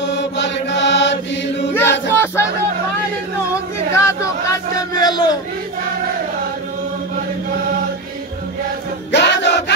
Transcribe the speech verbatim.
Gado